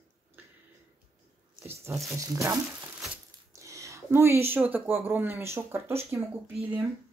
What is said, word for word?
триста двадцать восемь грамм. Ну и еще такой огромный мешок картошки мы купили.